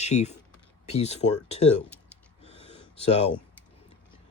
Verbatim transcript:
chief piece for it too. So